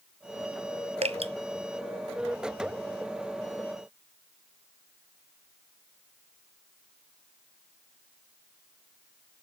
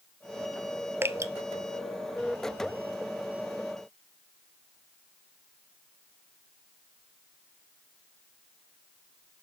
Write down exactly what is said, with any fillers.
(no speech)